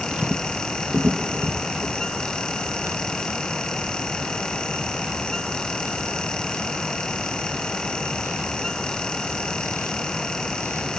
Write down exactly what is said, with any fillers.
(no speech)